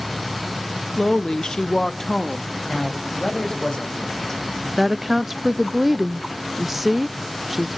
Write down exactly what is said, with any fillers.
Slowly she walked home. Now, whether it was a... That accounts for the bleeding. You see? She's